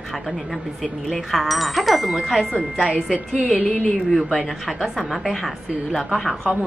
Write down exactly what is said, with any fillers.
ค่ะก็แนะนำเป็นเซตนี้เลยค่ะถ้าเกิดสมมติใครสนใจเซตที่ลิลี่รีวิวไปนะคะก็สามารถไปหาซื้อแล้วก็หาข้อมูล